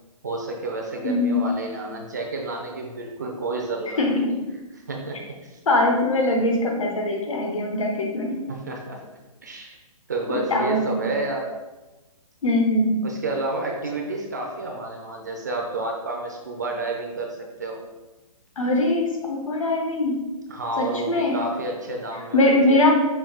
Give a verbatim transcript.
हो सके वैसे गर्मियों वाले ही लाना, जैकेट लाने की बिल्कुल कोई जरूरत नहीं। फालतू में लगेज का पैसा लेके आएंगे हम जैकेट में। तो बस ये टावल। सब है यार। हम्म। उसके अलावा एक्टिविटीज काफी है हमारे वहाँ, जैसे आप द्वारका में स्कूबा डाइविंग कर सकते हो। अरे स्कूबा डाइविंग, हाँ, और सच वो भी में? काफी अच्छे दाम में मे, होती है। मेरा